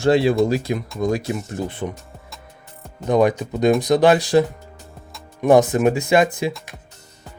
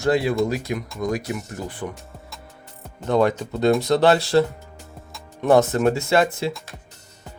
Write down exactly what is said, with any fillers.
вже є великим-великим плюсом. Давайте подивимося далі. На семидесятці